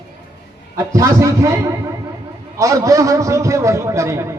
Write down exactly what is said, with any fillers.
अच्छा सीखें और जो हम सीखे वही करें।